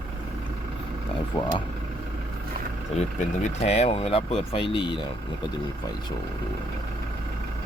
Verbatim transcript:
สายฝาสวิตช์เป็นสวิตช์แท้ผมเวลาเปิดไฟหลีเนี่ยมันก็จะมีไฟโชว์ดู